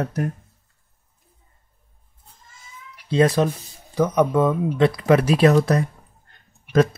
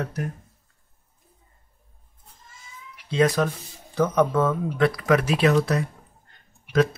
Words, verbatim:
करते हैं, किया सॉल्व। तो अब वृत्त परिधि क्या होता है, वृत्त